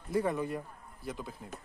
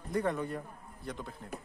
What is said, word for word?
Λίγα λόγια για το παιχνίδι.